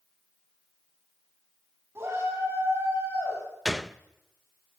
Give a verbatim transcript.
(no speech)